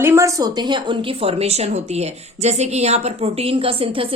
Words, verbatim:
Polymers होते हैं उनकी फॉर्मेशन होती है। जैसे कि यहाँ पर प्रोटीन का सिंथेसिस